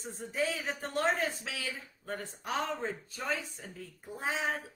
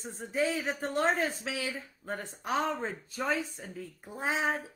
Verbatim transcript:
This is a day that the Lord has made. Let us all rejoice and be glad